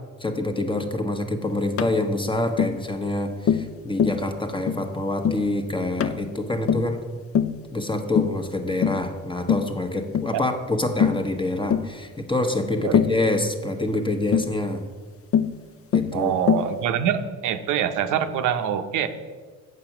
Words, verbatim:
saya tiba-tiba harus ke rumah sakit pemerintah yang besar kayak misalnya di Jakarta kayak Fatmawati kayak itu kan itu kan besar tuh rumah sakit daerah. Nah atau rumah sakit apa pusat yang ada di daerah itu harus siapin B P J S, perhatiin B P J S-nya itu. Oh, gue denger itu ya sesar kurang oke.